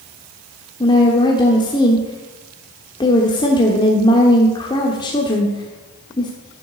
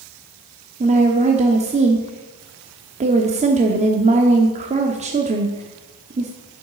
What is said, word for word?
When I arrived on the scene, they were the center of an admiring crowd of children.